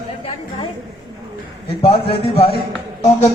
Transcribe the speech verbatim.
एक बात रहती भाई,